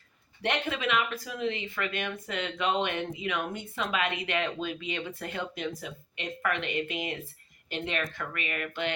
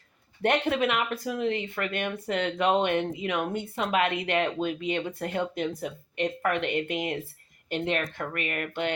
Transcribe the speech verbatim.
that could have been an opportunity for them to go and, you know, meet somebody that would be able to help them to further advance in their career. But